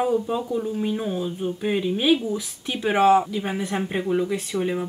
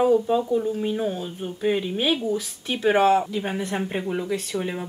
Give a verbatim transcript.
Trovo poco luminoso per i miei gusti, però dipende sempre quello che si voleva